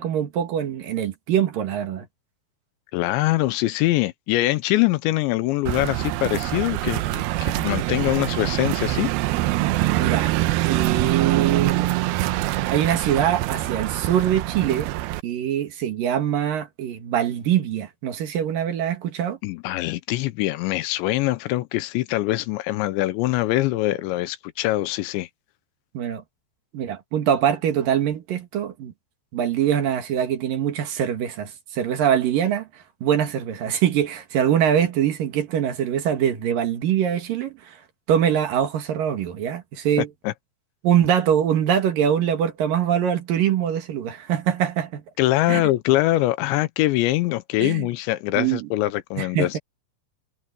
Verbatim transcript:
como un poco en, en el tiempo, la verdad. Claro, sí, sí. ¿Y allá en Chile no tienen algún lugar así parecido que, que mantenga una su esencia así? Mira, eh, hay una ciudad hacia el sur de Chile que se llama eh, Valdivia. No sé si alguna vez la has escuchado. Valdivia, me suena, creo que sí, tal vez ma- más de alguna vez lo he, lo he escuchado, sí, sí. Bueno, mira, punto aparte totalmente esto. Valdivia es una ciudad que tiene muchas cervezas. Cerveza valdiviana, buena cerveza. Así que si alguna vez te dicen que esto es una cerveza desde Valdivia de Chile, tómela a ojos cerrados, amigo, ¿ya? Ese un dato, un dato que aún le aporta más valor al turismo de ese lugar. Claro, claro. Ah, qué bien, ok, muchas gracias Sí. por la recomendación.